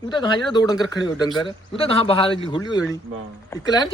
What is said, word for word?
ਉਹ ਤਾਂ ਕਹਾਂ ਜਿਹੜਾ ਦੋ ਡੰਗਰ ਖੜੇ ਹੋ ਡੰਗਰ ਉਹ ਤਾਂ ਕਹਾਂ ਬਾਹਰ ਖੁੱਲੀ ਹੋ ਜਾਣੀ ਇੱਕ ਲਾਈਨ